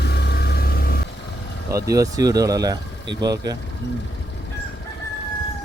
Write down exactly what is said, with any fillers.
ആദിവാസി വീടുകളല്ലേ ഇപ്പോൾ ഒക്കെ.